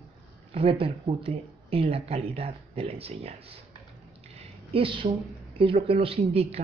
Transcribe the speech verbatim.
repercute en la calidad de la enseñanza. Eso es lo que nos indica